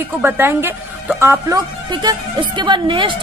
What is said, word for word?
को बताएंगे। तो आप लोग ठीक है, इसके बाद नेक्स्ट